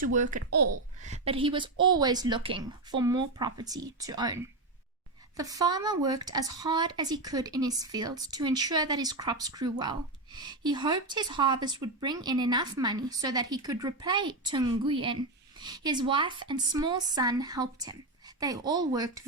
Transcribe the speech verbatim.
to work at all, but he was always looking for more property to own. The farmer worked as hard as he could in his fields to ensure that his crops grew well. He hoped his harvest would bring in enough money so that he could repay Tung Nguyen. His wife and small son helped him. They all worked